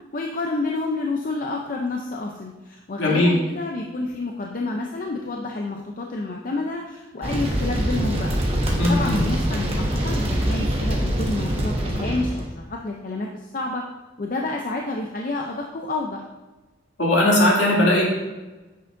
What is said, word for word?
ويقارن بينهم للوصول لأقرب نص أصلي، وغالبًا جميل. كده بيكون في مقدمة مثلًا بتوضح المخطوطات المعتمدة وأي اختلاف بينهم بقى. إمم. طبعًا بالنسبة للمحقق بتلاقي كده بيكتبوا ملاحظات في الهامش أو شروحات للكلمات الصعبة، وده بقى ساعتها بيخليها أدق وأوضح. هو أنا ساعات يعني بالاقي